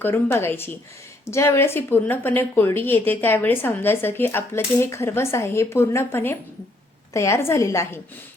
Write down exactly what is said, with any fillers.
करून बघायची. ज्या वेळेस ही पूर्णपणे कोरडी येते त्यावेळेस समजायचं की आपलं जे हे खरवस आहे हे पूर्णपणे तयार झालेलं आहे.